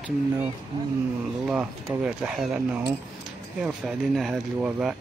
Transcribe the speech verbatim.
نتمنى من الله بطبيعة الحال أنه يرفع لنا هذا الوباء